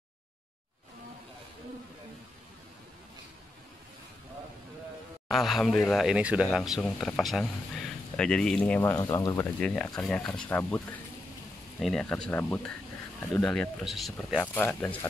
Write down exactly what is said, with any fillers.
Alhamdulillah ini sudah langsung terpasang. E, jadi ini emang untuk anggur Brazil, akarnya akar serabut. Nah, ini akar serabut. Aduh, udah lihat proses seperti apa dan sekarang